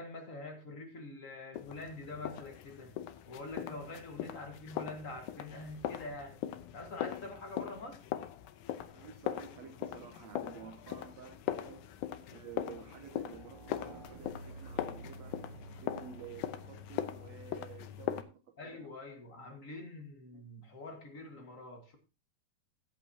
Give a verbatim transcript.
مثلا هناك في الريف الهولندي ده مثلا كده، واقول لك لو غني اغنيه عارفين هولندا عارفينها كده يعني. اصلا عايز تتابع حاجه بره مصر؟ لسه مش عارف بصراحه. ايوه ايوه عاملين حوار كبير الامارات.